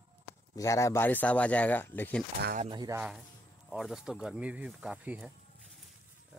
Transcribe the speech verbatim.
बुझा रहा है बारिश अब आ जाएगा, लेकिन आ नहीं रहा है। और दोस्तों गर्मी भी काफ़ी है,